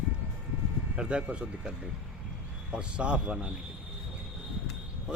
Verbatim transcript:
हृदय को शुद्ध करने और साफ बनाने के लिए।